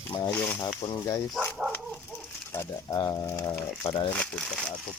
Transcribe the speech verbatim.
Mayong hapon guys. Pada uh, pada na punta sa ato